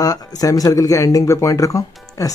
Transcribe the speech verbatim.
Semi circle के ending पे point रखो।